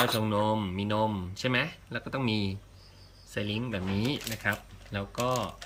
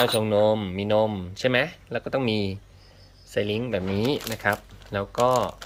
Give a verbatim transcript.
ชงนมมีนมใช่ไหมแล้วก็ต้องมีไซลิงค์แบบนี้นะครับแล้วก็